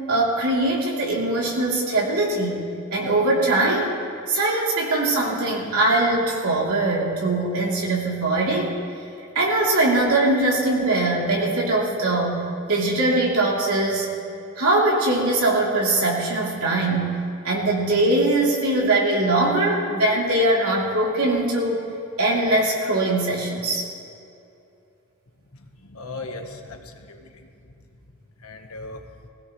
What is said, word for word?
uh, created the emotional stability, and over time, silence becomes something I looked forward to instead of avoiding. And also, another interesting be- benefit of the digital detox is how it changes our perception of time. And the days feel very longer when they are not broken into endless scrolling sessions. Uh, yes, absolutely. And uh,